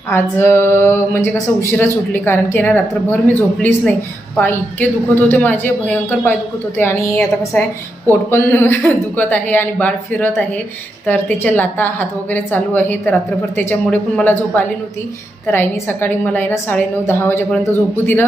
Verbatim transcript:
आज म्हणजे कसं उशिराच उठली, कारण की ना रात्रभर मी झोपलीच नाही. पाय इतके दुखत होते माझे, भयंकर पाय दुखत होते. आणि आता कसं आहे पोट पण दुखत आहे आणि बाळ फिरत आहे, तर त्याच्या लाता हात वगैरे चालू आहे. तर रात्रभर त्याच्यामुळे पण मला झोप आली नव्हती. तर आईने सकाळी मला आहे ना साडेनऊ दहा वाजेपर्यंत झोपू दिलं.